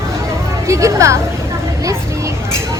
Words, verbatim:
কি কিনবা? লিপস্টিক।